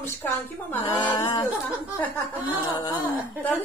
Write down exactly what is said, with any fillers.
kankim ama.